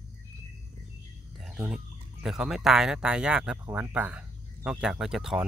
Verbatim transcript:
แต่ตัวนี้แต่เขาไม่ตายนะตายยากนะผักหวานป่านอกจากเราจะถอน